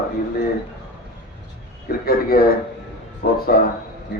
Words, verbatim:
ಇಲ್ಲಿ ಕ್ರಿಕೆಟ್ಗೆ ಪ್ರೋತ್ಸಾಹ